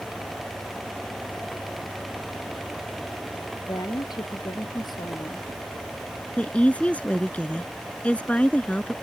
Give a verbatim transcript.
Then, to begin consuming. The easiest way to get it is by the help of